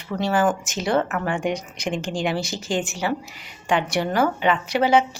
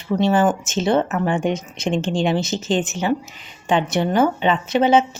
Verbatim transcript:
পূর্ণিমা ছিল, আমাদের সেদিনকে নিরামিষই খেয়েছিলাম। তার জন্য রাত্রেবেলা